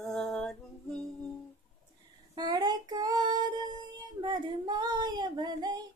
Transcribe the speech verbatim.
அடக்காதல் என்பது மாயவலை